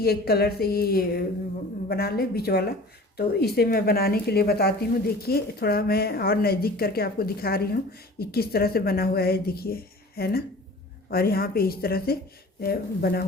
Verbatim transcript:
एक कलर से ये बना ले बीच वाला। तो इसे मैं बनाने के लिए बताती हूँ। देखिए थोड़ा मैं और नज़दीक करके आपको दिखा रही हूँ ये किस तरह से बना हुआ है, देखिए है ना। और यहाँ पे इस तरह से बना